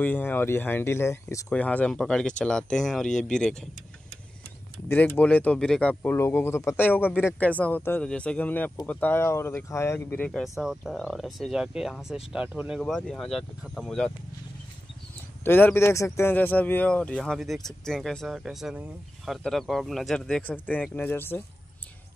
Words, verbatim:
हुई है और ये हैंडल है, इसको यहाँ से हम पकड़ के चलाते हैं। और ये ब्रेक है। ब्रेक बोले तो ब्रेक आपको लोगों को तो पता ही होगा ब्रेक कैसा होता है। तो जैसे कि हमने आपको बताया और दिखाया कि ब्रेक ऐसा होता है और ऐसे जाके यहाँ से स्टार्ट होने के बाद यहाँ जाके ख़त्म हो जाता है। तो इधर भी देख सकते हैं जैसा भी है और यहाँ भी देख सकते हैं कैसा कैसा नहीं है। हर तरफ आप नज़र देख सकते हैं एक नज़र से।